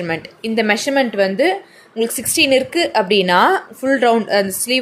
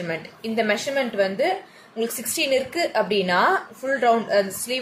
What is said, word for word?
measurement இந்த measurement வந்து உங்களுக்கு சிக்ஸ்டீன் இருக்குது அப்படின்னா ஃபுல் ரவுண்ட் அந்த ஸ்லீவ்